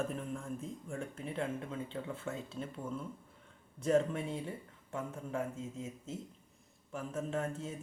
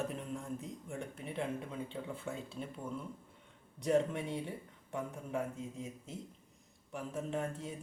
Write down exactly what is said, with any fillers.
പതിനൊന്നാം തീയതി വെളുപ്പിന് രണ്ട് മണിക്കുള്ള ഫ്ലൈറ്റിന് പോന്നു. ജർമ്മനിയിൽ പന്ത്രണ്ടാം തീയതി എത്തി. പന്ത്രണ്ടാം തീയതി